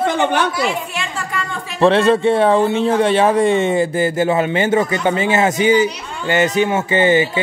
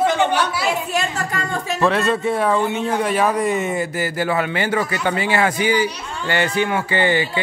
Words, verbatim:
pelo blanco. Es cierto, Carlos. Por eso es que a un niño de allá de, de, de los almendros, que también es así, le decimos que... que